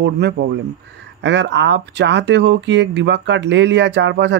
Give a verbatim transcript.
Code में problem. अगर आप चाहते हो कि एक डिबग कार्ड ले लिया, चार पाँच